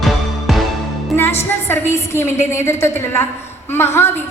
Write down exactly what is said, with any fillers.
national service സ്കീമിന്റെ നേതൃത്വത്തിലുള്ള മഹാവി